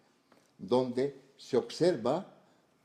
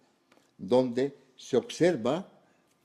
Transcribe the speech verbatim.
donde se observa